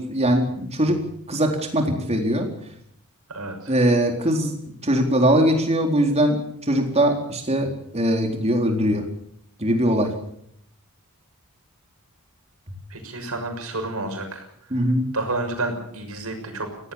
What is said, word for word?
Yani çocuk kıza çıkma teklif ediyor. Evet. Ee, kız çocukla dalga geçiyor. Bu yüzden çocuk da işte e, gidiyor öldürüyor gibi bir olay. Peki sana bir sorum olacak. Hı hı. Daha önceden izleyip de çok